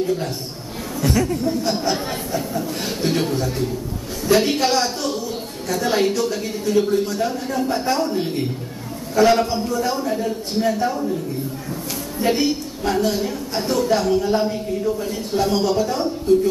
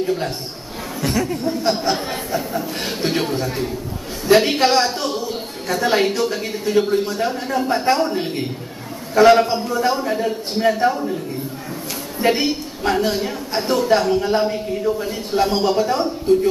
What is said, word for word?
tujuh belas. tujuh puluh satu. Jadi kalau atuk katalah hidup lagi tujuh puluh lima tahun, ada empat tahun lagi. Kalau lapan puluh tahun ada sembilan tahun lagi. Jadi maknanya atuk dah mengalami kehidupan ini selama berapa tahun? tujuh